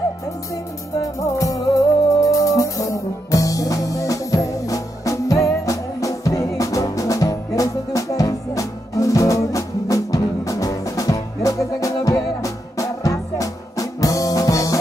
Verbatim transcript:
nem sing them all. Me sigo, quiero ser tus caricias, olor y tus pies. Quiero que saquen la piedra.